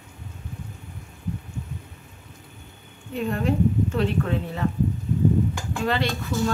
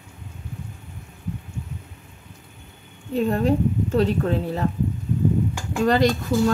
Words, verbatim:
এভাবে তৈরি করে নিলাম। এবার এই খুরমা